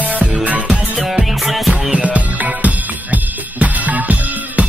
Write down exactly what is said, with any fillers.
(no speech)